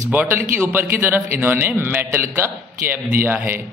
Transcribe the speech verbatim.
इस बॉटल की ऊपर की तरफ इन्होंने मेटल का कैप दिया है।